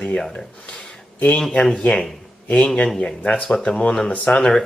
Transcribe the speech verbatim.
the other. Yin and yang. Yin and yang. That's what the moon and the sun are